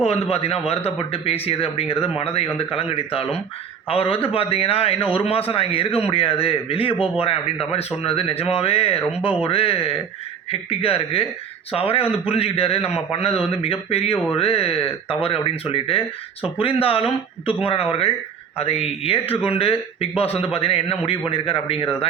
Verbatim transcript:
இப்போ வந்து பார்த்திங்கன்னா வருத்தப்பட்டு பேசியது அப்படிங்கிறது மனதை வந்து கலங்கடித்தாலும் அவர் வந்து பார்த்திங்கன்னா இன்னும் ஒரு மாதம் நான் இங்கே இருக்க முடியாது, வெளியே போக போகிறேன் அப்படின்ற மாதிரி சொன்னது நிஜமாகவே ரொம்ப ஒரு ஹெக்டிக்காக இருக்குது. ஸோ அவரே வந்து புரிஞ்சுக்கிட்டாரு நம்ம பண்ணது வந்து மிகப்பெரிய ஒரு தவறு அப்படின்னு சொல்லிட்டு. ஸோ புரிந்தாலும் முத்துக்குமரன் அவர்கள் அதை ஏற்றுக்கொண்டு பிக் பாஸ் வந்து பார்த்திங்கன்னா என்ன முடிவு பண்ணியிருக்கார் அப்படிங்கிறது தான்